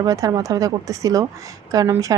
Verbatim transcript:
ব্যথার মাথা ব্যথা করতেছিল, কারণ আমি